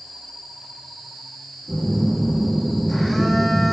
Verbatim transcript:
(no speech)